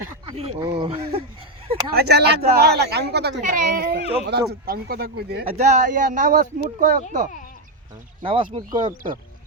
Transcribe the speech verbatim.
আচ্ছা লাগতো বালা কাম কথা কই চুপ চুপ কাম কথা কই দে আচ্ছা ইয়া নামাজ মুট কয় তো নামাজ মুট কয় তো